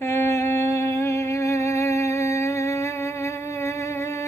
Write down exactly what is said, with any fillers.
(no speech)